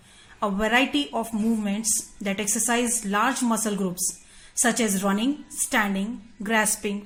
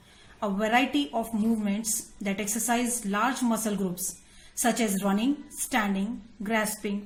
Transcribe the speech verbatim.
A variety of movements that exercise large muscle groups such as running, standing, grasping,